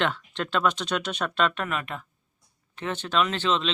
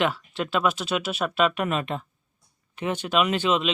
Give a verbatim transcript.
চারটা চারটা পাঁচটা ছয়টা সাতটা আটটা নয়টা। ঠিক আছে, তাহলে নিচে কত